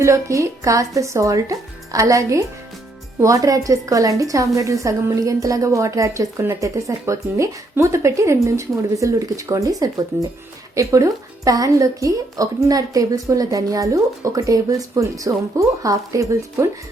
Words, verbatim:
ఇందులోకి కాస్త సాల్ట్ అలాగే వాటర్ యాడ్ చేసుకోవాలండి. చామగడ్డలు సగం మునిగేంతలాగా వాటర్ యాడ్ చేసుకున్నట్టయితే సరిపోతుంది. మూత పెట్టి రెండు నుంచి మూడు విజిల్ ఉడికించుకోండి, సరిపోతుంది. ఇప్పుడు ప్యాన్ లోకి ఒకటిన్నర టేబుల్ స్పూన్ల ధనియాలు, ఒక టేబుల్ స్పూన్ సోంపు, హాఫ్ టేబుల్ స్పూన్